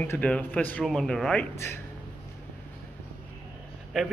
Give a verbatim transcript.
To the first room on the right.